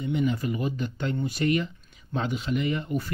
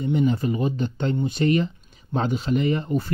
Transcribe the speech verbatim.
منها في الغدة التيموسية بعض الخلايا، وفي